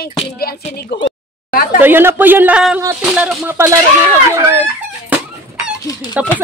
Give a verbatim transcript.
Hindi ang sinigo. So yun na po yun lang ating laro, mga palaro mga viewers. Tapos